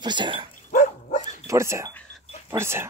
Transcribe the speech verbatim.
Forza! Forza! Forza!